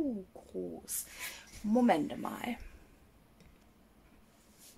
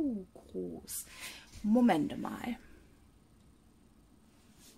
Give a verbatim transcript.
groß. Moment mal.